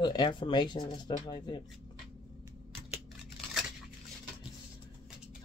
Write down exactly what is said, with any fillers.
Affirmations and stuff like that.